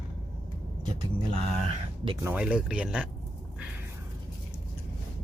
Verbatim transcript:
จะถึงเวลาเด็กน้อยเลิกเรียนแล้ว